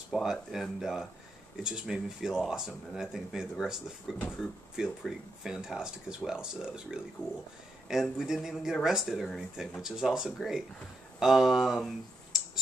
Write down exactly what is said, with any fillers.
spot, and uh, it just made me feel awesome, and I think it made the rest of the crew feel pretty fantastic as well, so that was really cool. And we didn't even get arrested or anything, which is also great. Um,